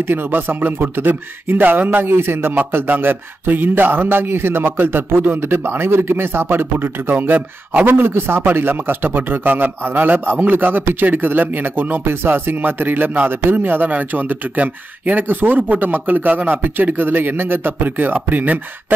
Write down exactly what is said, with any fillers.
ஆயிரத்தி ஐநூறு ரூபாய் சம்பளம் கொடுத்தது இந்த அறந்தாங்கியை சேர்ந்த மக்கள் தாங்க. ஸோ இந்த அறந்தாங்கியை சேர்ந்த மக்கள் தற்போது வந்துட்டு அனைவருக்குமே சாப்பாடு போட்டுட்டு இருக்கவங்க, அவங்களுக்கு சாப்பாடு இல்லாம கஷ்டப்பட்டு இருக்காங்க. அதனால அவங்களுக்காக பிச்சை எடுக்கிறதுல எனக்கு ஒன்றும் பெருசா அசிங்கமா தெரியல, நான் அதை பெருமையா தான் நினைச்சு வந்துட்டு இருக்கேன். எனக்கு சோறு போட்ட மக்களுக்காக நான் பிச்சை எடுக்கிறதுல என்னங்க தப்பு இருக்கு அப்படின்னு